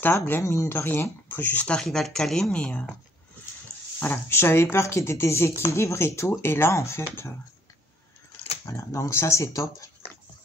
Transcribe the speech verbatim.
stable, hein, mine de rien. Il faut juste arriver à le caler, mais euh, voilà. J'avais peur qu'il y ait des déséquilibres et tout. Et là, en fait, euh, voilà. Donc ça, c'est top.